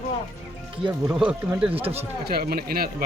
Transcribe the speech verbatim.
কি আর বলবো, একটু মেন্টাল ডিস্টার্ব ছিল। আচ্ছা, মানে এনার